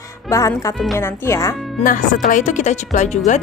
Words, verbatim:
bahan katunnya nanti ya. Nah, setelah itu kita ciplah juga